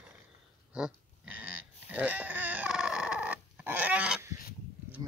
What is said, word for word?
Huh? Uh,